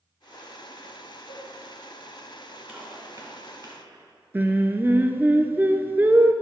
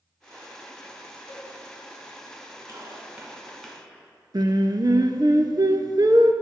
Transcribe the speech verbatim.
(no speech)